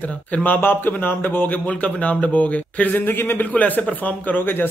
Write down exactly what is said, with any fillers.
तरह, फिर माँ बाप का भी नाम डबोगे, मुल्क का भी नाम डबोगे, फिर जिंदगी में बिल्कुल ऐसे परफॉर्म करोगे जैसे